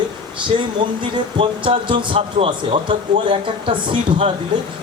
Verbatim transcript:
সেই মন্দিরে পঞ্চাশ জন ছাত্র আছে, অর্থাৎ ওর এক একটা সিট ভাড়া দিলে